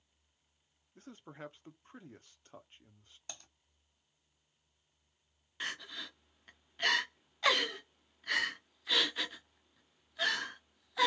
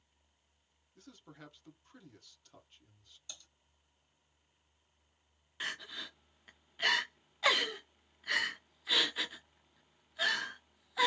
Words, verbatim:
This is perhaps the prettiest touch in the story.